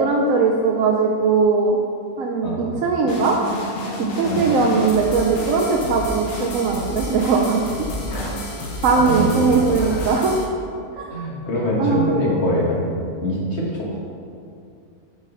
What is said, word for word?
미끄럼틀이 있어가지고 한 어. 이 층인가? 이 층씩이었는데 그래도 미끄럼틀 타고 출근하는데 방이 이 층에 있으니까. 그러면 출근이 거의 한 이십칠 초?